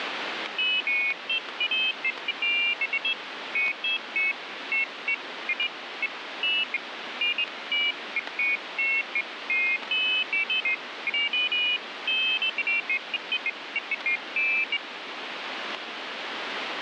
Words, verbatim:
(no speech)